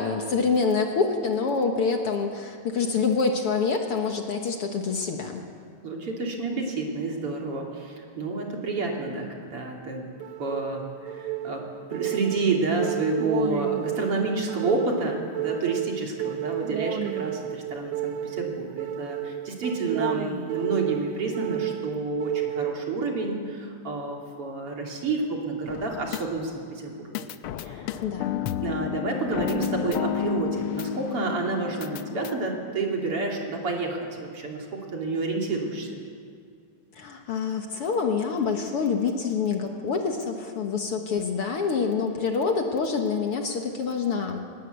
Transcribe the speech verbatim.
современная кухня, но при этом, мне кажется, любой человек там может найти что-то для себя. Звучит очень аппетитно и здорово. Ну, это приятно, да, когда ты в, э, среди, да, своего гастрономического опыта, да, туристического, да, выделяешь как раз этот ресторан Санкт-Петербурга. Это действительно многими признано, что очень хороший уровень э, в России, в крупных городах, особенно в Санкт-Петербурге. Да. А, давай поговорим с тобой о природе. Насколько она важна для тебя, когда ты выбираешь, куда поехать вообще, насколько ты на нее ориентируешься? А, В целом я большой любитель мегаполисов, высоких зданий, но природа тоже для меня все-таки важна.